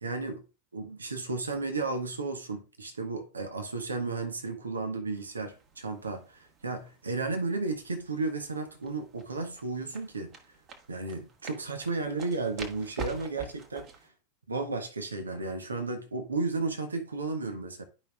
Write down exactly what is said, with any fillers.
Yani o işte sosyal medya algısı olsun. İşte bu e, asosyal mühendislerin kullandığı bilgisayar, çanta. Ya el alem böyle bir etiket vuruyor ve sen artık onu o kadar soğuyorsun ki. Yani çok saçma yerlere geldi bu şey ama gerçekten bambaşka şeyler. Yani şu anda o, o yüzden o çantayı kullanamıyorum mesela.